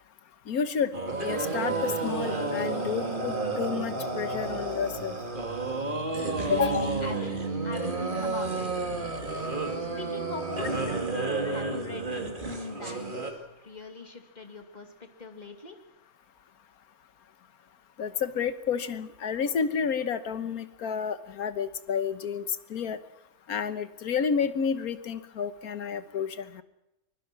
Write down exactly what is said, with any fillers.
You should, yeah, start the small and don't put too much pressure on yourself. Okay, I will I will think about it. Speaking of books, have you read anything that really shifted your perspective lately? That's a great question. I recently read Atomic uh, Habits by James Clear, and it really made me rethink how can I approach a habit.